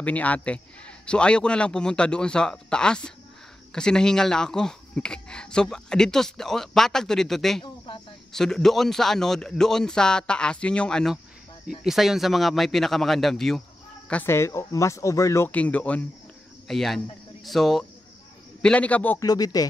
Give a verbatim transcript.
sabi ni ate. So ayaw ko na lang pumunta doon sa taas kasi nahingal na ako. So dito patag to dito te. Oo, patag. So doon sa ano, doon sa taas, yun yung ano, patag. Isa yun sa mga may pinakamagandang view kasi mas overlooking doon. Ayan. So pila ni ka buok lobby te?